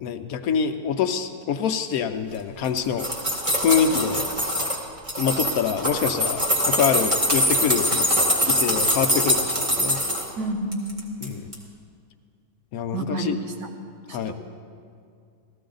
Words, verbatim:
ね、逆に落とし落としてやるみたいな感じの雰囲気でまとったら、もしかしたら関わる寄ってくる異性が変わってくるかもしれないですね。うん、うん、いや難しい。わかりました。はい。